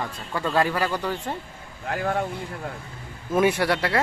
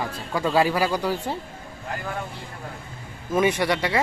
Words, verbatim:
আচ্ছা, কত গাড়ি ভাড়া কত হয়েছে? গাড়ি ভাড়া উনিশ হাজার উনিশ হাজার টাকা।